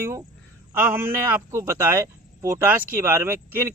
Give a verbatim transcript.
अब हमने आपको बताया पोटाश के बारे में किन